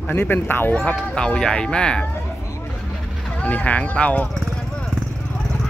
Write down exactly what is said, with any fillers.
อันนี้เป็นเต่าครับเต่าใหญ่มากอันนี้หางเต่า